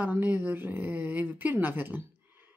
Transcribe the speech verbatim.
fara niður yfir Pýrenejafjöllin.